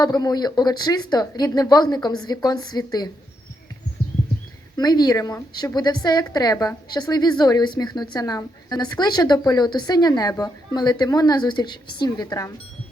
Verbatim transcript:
Доброму й урочисто рідним вогником з вікон світи. Ми віримо, що буде все як треба, щасливі зорі усміхнуться нам. Нас кличе до польоту синє небо, ми летимо назустріч всім вітрам.